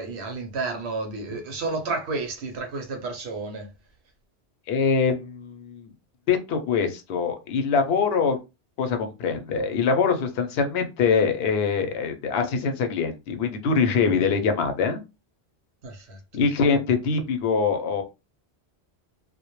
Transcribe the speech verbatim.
all'interno di... sono tra questi, tra queste persone. E, detto questo, il lavoro cosa comprende? Il lavoro sostanzialmente è assistenza clienti, quindi tu ricevi delle chiamate, perfetto. Il cliente tipico